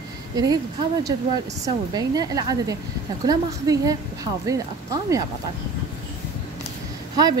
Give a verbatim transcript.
يعني هيك بهذا الجدول تسوي بين العددين كلها ماخذيها وحافظين الارقام يا بطل. هاي